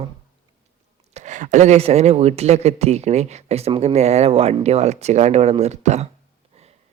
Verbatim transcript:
അല്ല ഗൈസ്, അങ്ങനെ വീട്ടിലൊക്കെ എത്തിക്കണേ ഗൈസ്. നമുക്ക് നേരെ വണ്ടി വളച്ചുകാണ്ട് ഇവിടെ നിർത്താം.